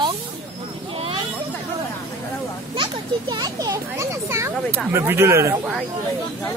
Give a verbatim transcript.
Nó còn chưa chết kìa, nó là sáu. Mình video lên.